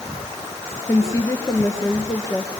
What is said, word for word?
Conceded from the sense of justice.